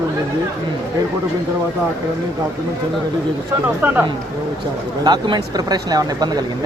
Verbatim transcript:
Airport పోయిన తర్వాత అక్కడ డాక్యుమెంట్స్ అన్ని రెడీ చేయించుకున్నాం. డాక్యుమెంట్స్ ప్రిపరేషన్ ఏమైనా ఇబ్బంది కలిగింది?